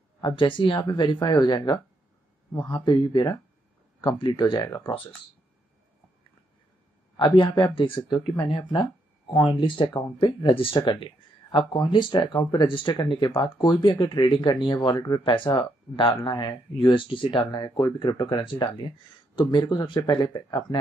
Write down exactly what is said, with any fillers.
अब जैसे ही यहाँ पे वेरीफाई हो जाएगा वहां पे भी मेरा कंप्लीट हो जाएगा प्रोसेस। अब यहाँ पे आप देख सकते हो कि मैंने अपना कॉइनलिस्ट अकाउंट पे रजिस्टर कर लिया। अब कॉइनलिस्ट अकाउंट पे रजिस्टर करने के बाद कोई भी अगर ट्रेडिंग करनी है, वॉलेट पे पैसा डालना है, यूएसडीसी डालना है, कोई भी क्रिप्टो करेंसी डालनी है, तो मेरे को सबसे पहले अपने